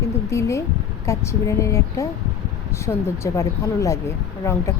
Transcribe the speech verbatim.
কিন্তু দিলে কাচ্চি বিরিয়ানির একটা সৌন্দর্য বাড়ে, ভালো লাগে, রঙটা